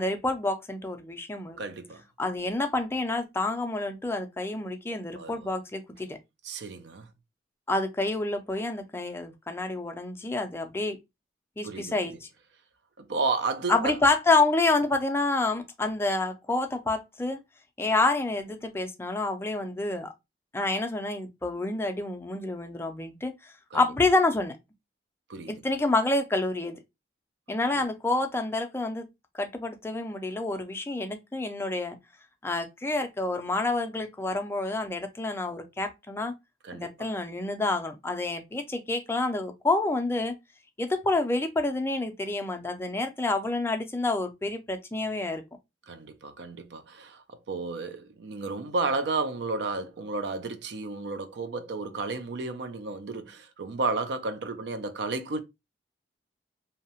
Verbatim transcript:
அந்த ரிப்போர்ட் பாக்ஸ்ன்ட்டு ஒரு விஷயம் இருக்கு. கண்டிப்பா. அது என்ன பண்ணிட்டேன், என்னால தாங்க முடியலன்ட்டு அது கைய முடுக்கி அந்த ரிப்போர்ட் பாக்ஸ்லயே குத்திட்டேன். சரிங்க. அது கை உள்ள போய் அந்த கை கண்ணாடி உடைஞ்சு அது அப்படியே பீஸ் புரியுது, பீஸா புரியுது. ஆயிடுச்சு. அப்போ அது அப்படி அத் பார்த்து அவங்களே வந்து பார்த்தீங்கன்னா, அந்த கோவத்த பார்த்து யார் என்ன எதிர்த்து பேசினாலும் அவங்களே வந்து நான் என்ன சொன்னேன், "இப்ப விழுந்த அடி உன் மூஞ்சில விழுந்துரும்" அப்படின்ட்டு அப்படியே கண்டிப்பா. தான் நான் சொன்னேன். புரியுது, இத்தனைக்கும் மகளிர் கல்லூரி அது. என்னால அந்த புரியுது. கோவத்த அந்த அளவுக்கு வந்து கட்டுப்படுத்தவே முடியல. ஒரு விஷயம் எனக்கு என்னுடைய அ கீழ இருக்க ஒரு மாணவர்களுக்கு வரும்பொழுது, அந்த இடத்துல நான் ஒரு கேப்டனா அந்த கண்டிப்பா. இடத்துல நான் நின்னு தான் ஆகணும். அது என் பேச்ச கேட்கலாம். அந்த கோவம் வந்து எது போல வெளிப்படுதுன்னே எனக்கு தெரிய மாட்டுது. அந்த நேரத்துல அவள நான் அடிச்சிருந்தா ஒரு பெரிய பிரச்சனையாவே ஆயிருக்கும். கண்டிப்பா, கண்டிப்பா. அப்போ நீங்க ரொம்ப அழகா உங்களோட அ- உங்களோட அதிர்ச்சி, உங்களோட கோபத்த ஒரு கலை மூலியமா நீங்க வந்து ரொம்ப அழகா கண்ட்ரோல் பண்ணி அந்த கலைக்கும்